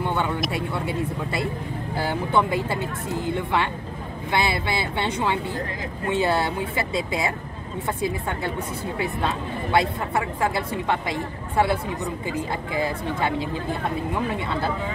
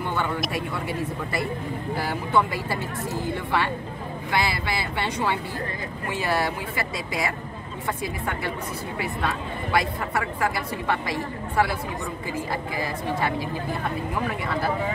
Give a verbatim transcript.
moo waraloon tey ñu organiser ko tey mu tombé tamit ci le vingt vingt juin bi muy muy fête des pères ñu fas yéene sargal aussi suñu président waaye sargal suñu papa yi sargal suñu borom kër yi ak suñu jaami ñëpp ñëpp ñi nga xam ne ñoom la ñu àndal